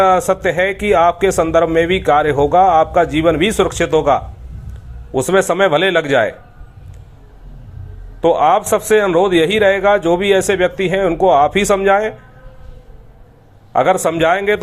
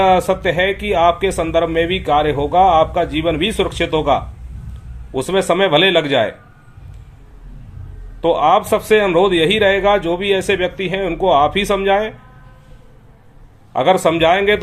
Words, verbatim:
सत्य है कि आपके संदर्भ में भी कार्य होगा, आपका जीवन भी सुरक्षित होगा, उसमें समय भले लग जाए। तो आप सबसे अनुरोध यही रहेगा, जो भी ऐसे व्यक्ति हैं उनको आप ही समझाएं। अगर समझाएंगे तो